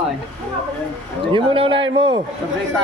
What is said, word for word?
Yung muna unahin mo.